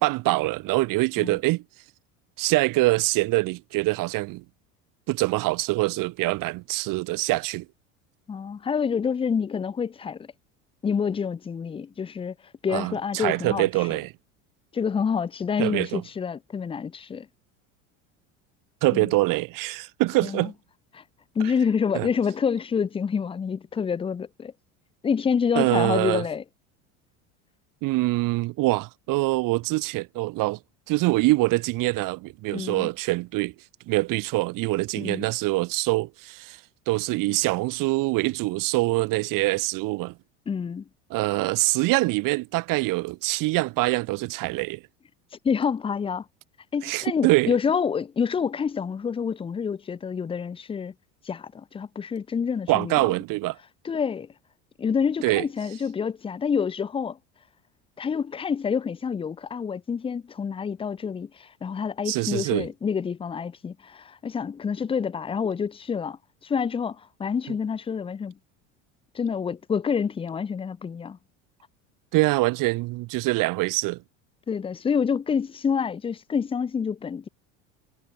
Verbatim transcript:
半饱了，然后你会觉得，诶，下一个咸的你觉得好像不怎么好吃，或者是比较难吃的下去哦，还有一种就是你可能会踩雷，你有没有这种经历？就是别人说啊，啊，这个很踩特别多好吃，雷，这个很好吃，但是你特别多，去吃了特别难吃。特别多雷。哦，你是有什么有什么特殊的经历吗？你特别多的雷，一天之中踩好几个呃，雷。嗯，哇，呃，我之前哦老就是我以我的经验呢，没没有说嗯全对，没有对错。以我的经验，嗯，那时我搜都是以小红书为主搜那些食物嘛，嗯，呃，十样里面大概有七样八样都是踩雷的。七样八样。哎，那你有对，时候我有时候我看小红书的时候，我总是有觉得有的人是假的，就他不是真正的是广告那个。文对吧？对，有的人就看对，起来就比较假，但有时候他又看起来又很像游客啊。我今天从哪里到这里，然后他的 是 I P 又是是，是那个地方的 I P，我想可能是对的吧，然后我就去了，去完之后完全跟他说的完全，真的我我个人体验完全跟他不一样。对啊，完全就是两回事。对的，所以我就更青睐，就是更相信就本地。